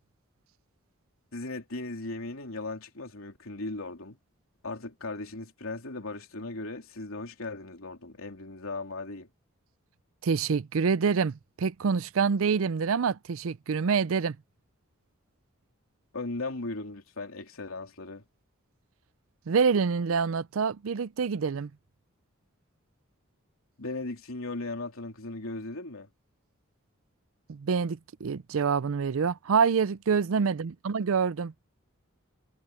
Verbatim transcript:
Sizin ettiğiniz yeminin yalan çıkması mümkün değil lordum. Artık kardeşiniz prensle de barıştığına göre siz de hoş geldiniz lordum. Emrinize amadeyim. Teşekkür ederim. Pek konuşkan değilimdir ama teşekkürümü ederim. Önden buyurun lütfen ekselansları. Ver elini Leonata, birlikte gidelim. Benedik Signor Leonato'nun kızını gözledin mi? Benedik e, cevabını veriyor. Hayır, gözlemedim ama gördüm.